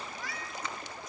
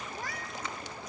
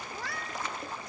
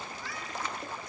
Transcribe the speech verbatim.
(no speech)